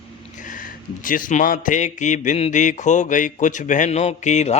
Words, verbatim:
जिस माथे की बिंदी खो गई, कुछ बहनों की